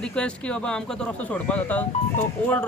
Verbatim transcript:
request की बाबा आमकां तो रस्तो सोडपाक जाता तो ओल्ड